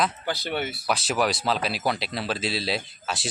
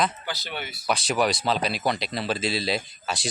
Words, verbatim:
पाचशे बावीस पाचशे बावीस मालकांनी कॉन्टॅक्ट नंबर दिलेला आहे. अशी